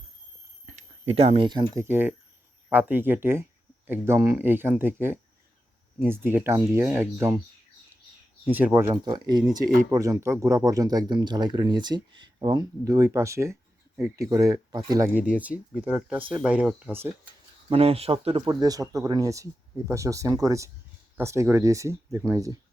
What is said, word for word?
এটা আমি এখান থেকে পাতি কেটে একদম এইখান থেকে নিচ দিকে টান দিয়ে একদম নিচের পর্যন্ত এই নিচে এই পর্যন্ত গোড়া পর্যন্ত একদম ঝালাই করে নিয়েছি এবং দুই পাশে একটি করে পাতি লাগিয়ে দিয়েছি। ভিতরে একটা আছে, বাইরেও একটা আছে, মানে শক্তের উপর দিয়ে শক্ত করে নিয়েছি। এই পাশেও সেম করেছি, কাজটাই করে দিয়েছি। দেখুন এই যে